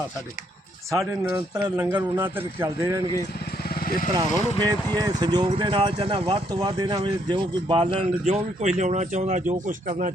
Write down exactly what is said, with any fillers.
ਸਾਡੇ ਸਾਡੇ ਨਿਰੰਤਰ ਲੰਗਰ ਉਹਨਾਂ ਤੇ ਚੱਲਦੇ ਰਹਿਣਗੇ। ਇਹ ਭਰਾਵਾਂ ਨੂੰ ਬੇਨਤੀ ਹੈ, ਸੰਯੋਗ ਦੇ ਨਾਲ ਚੱਲਣਾ, ਵੱਧ ਤੋਂ ਵੱਧ ਇਹਨਾਂ ਵਿੱਚ ਜੋ ਕੋਈ ਬਾਲਣ, ਜੋ ਵੀ ਕੁਛ ਲਿਆਉਣਾ ਚਾਹੁੰਦਾ, ਜੋ ਕੁਛ ਕਰਨਾ